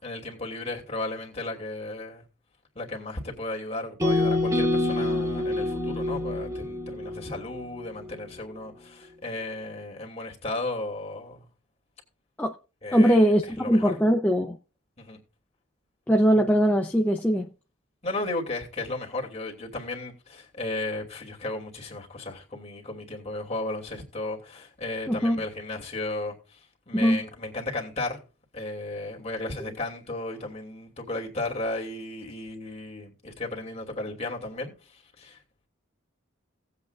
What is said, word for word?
en el tiempo libre es probablemente la que, la que más te puede ayudar, puede ayudar a cualquier persona en el futuro, ¿no? En términos de salud, de mantenerse uno eh, en buen estado, Oh, eh, hombre, es es lo mejor. superimportante. Ujú. Perdona, perdona, sigue, sigue. No, no, digo que es, que es lo mejor. Yo, yo también, eh, pf, yo es que hago muchísimas cosas con mi, con mi tiempo. Yo juego a baloncesto, eh, también voy Ujú, al gimnasio, ujú. me, me encanta cantar, eh, voy a clases de canto y también toco la guitarra y, y- y estoy aprendiendo a tocar el piano también.